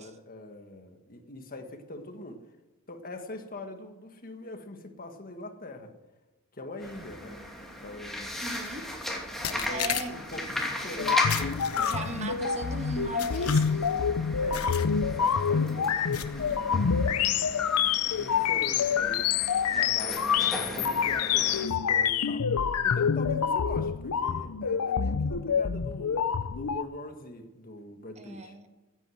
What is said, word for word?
Uh, e, e sai infectando todo mundo. Então, essa é a história do, do filme. Aí o filme se passa na Inglaterra, que é uma ilha, né? É um pouco diferente. Já mata todo mundo logo nisso. Então talvez você goste, porque é, é meio que na pegada do, do World War Z, do Brad Pitt. É.